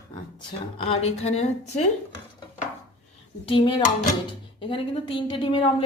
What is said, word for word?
আচ্ছা, আর এখানে হচ্ছে ডিমের অমলেট। এখানে কিন্তু তিনটে ডিমের অমলেট